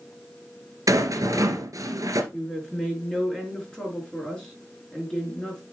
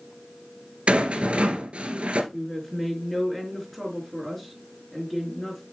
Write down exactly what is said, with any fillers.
You have made no end of trouble for us, and gained nothing